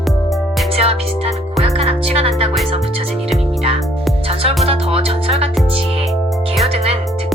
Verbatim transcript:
냄새와 비슷한 고약한 악취가 난다고 해서 붙여진 이름입니다. 전설보다 더 전설 같은 지혜, 개요 등은